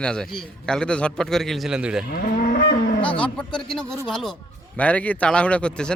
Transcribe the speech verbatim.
না যায় কালকে তো ঝটপট করে কিনছিলেন দুইটা না ঝটপট করে কিনা গরু ভালো বাইরে কি তাড়াহুড়া করতেছেন